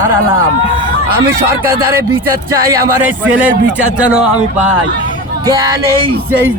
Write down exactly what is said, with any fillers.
হারালাম। আমি সরকার দ্বারা বিচার চাই, আমার এই ছেলের বিচার যেন আমি পাই। জ্ঞান এই সেই